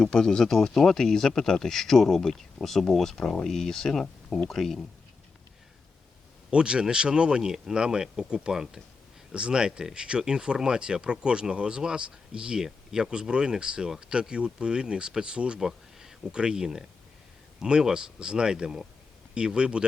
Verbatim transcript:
Зателефонувати і запитати, що робить особова справа її сина в Україні. Отже, нешановані нами окупанти, знайте, що інформація про кожного з вас є як у Збройних силах, так і у відповідних спецслужбах України. Ми вас знайдемо, і ви будете